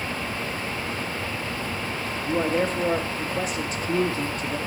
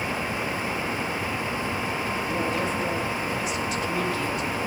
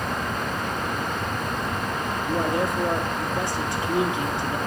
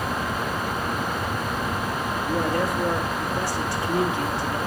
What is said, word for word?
You are therefore requested to communicate to the